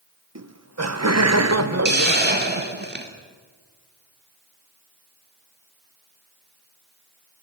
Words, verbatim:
(no speech)